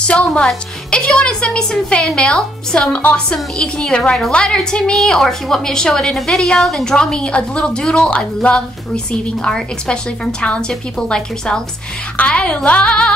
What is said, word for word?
so much. If you want to send me some fan mail, some awesome, you can either write a letter to me, or if you want me to show it in a video, then draw me a little doodle. I love receiving art, especially from talented people like yourselves. I love